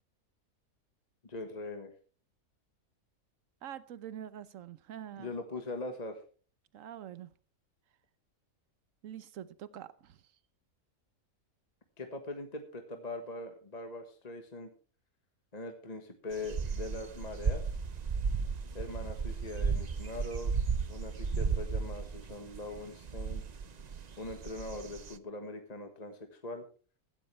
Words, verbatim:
Yo en René. Ah, tú tenías razón. Yo lo puse al azar. Ah, bueno. Listo, te toca. ¿Qué papel interpreta Barbara, Barbara Streisand en El Príncipe de las Mareas? Hermana suicida de Miss Marple, una psiquiatra llamada Susan Lowenstein, un entrenador de fútbol americano transexual,